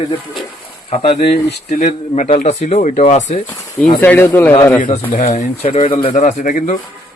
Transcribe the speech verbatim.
এই যে হাতা যে স্টিলের মেটালটা ছিল ওইটাও আছে, ইনসাইডেও তো লেদার আছে। এটা ছিল হ্যাঁ, ইনসাইডেও এটা লেদার আছে। এটা কিন্তু